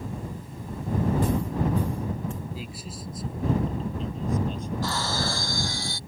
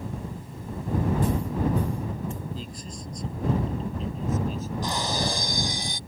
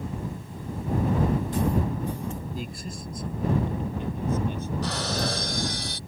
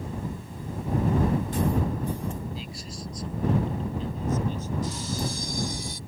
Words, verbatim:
The existence of God in its essence